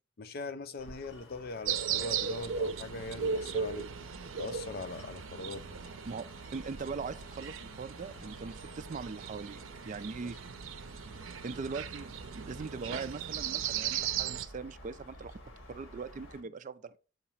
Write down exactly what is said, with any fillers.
مشاعر مثلا هي اللي طاغية عليك في الوقت دوت، أو حاجة هي اللي مأثرة عليك، تأثر على على قراراتك. ما هو إن- انت بقى لو عايز تتخلص من الحوار ده، انت المفروض تسمع من اللي حواليك. يعني ايه؟ انت دلوقتي لازم تبقى واعي. مثلا مثلا يعني انت في حاله نفسيه مش كويسه، فانت لو خدت قرار دلوقتي ممكن ما يبقاش افضل